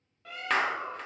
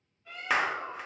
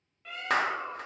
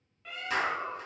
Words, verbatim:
(no speech)